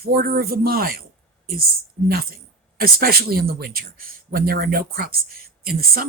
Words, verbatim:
quarter of a mile is nothing, especially in the winter when there are no crops. In the summer,